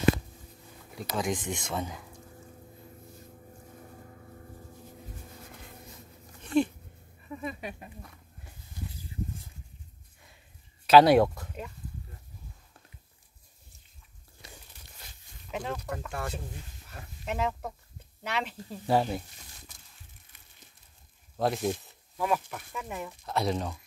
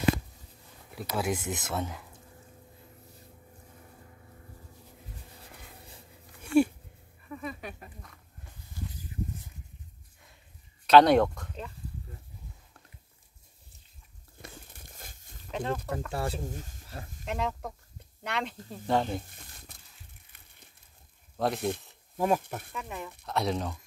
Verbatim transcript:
Look, what is this one? Kanayok. Yeah. Kanayok to. Kanayok to. Nami. Nami. What is this? Mamok pa. Kanayok. I don't know.